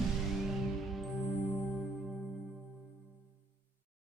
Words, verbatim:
(no speech)